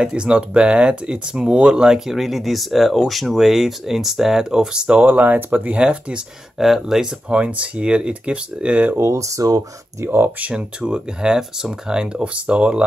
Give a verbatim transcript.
It is not bad. It's more like really these uh, ocean waves instead of starlight. But we have these uh, laser points here. It gives uh, also the option to have some kind of starlight.